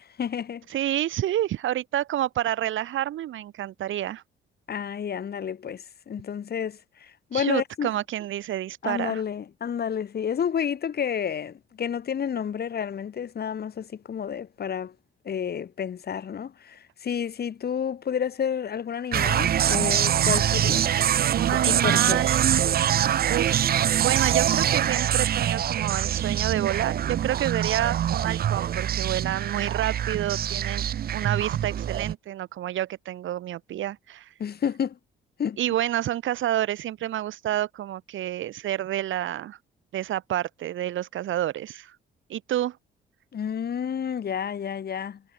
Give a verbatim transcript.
Sí, sí, ahorita como para relajarme me encantaría. Ay, ándale, pues. Entonces, bueno, Shoot, es un, como quien dice, dispara. ándale, ándale, sí. Es un jueguito que, que no tiene nombre realmente, es nada más así como de para eh, pensar, ¿no? Si, si tú pudieras ser algún animal, eh, ¿cuál serías? Un ¿Y por qué? animal. Uf, bueno, yo creo que siempre he tenido como el sueño de volar. Yo creo que sería un halcón porque vuelan muy rápido, tienen una vista excelente, no como yo que tengo miopía. Y bueno, son cazadores. Siempre me ha gustado como que ser de la, de esa parte de los cazadores. ¿Y tú? Mm, ya, ya, ya.